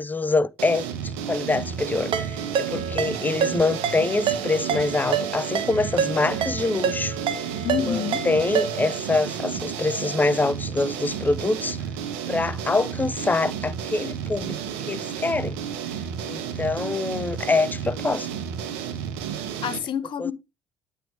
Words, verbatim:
usam é de qualidade superior. É porque eles mantêm esse preço mais alto, assim como essas marcas de luxo mantêm essas, os preços mais altos dos, dos produtos para alcançar aquele público que eles querem. Então, é de propósito. Assim como